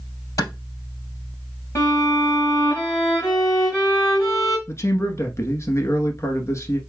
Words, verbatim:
The Chamber of Deputies, in the early part of this year,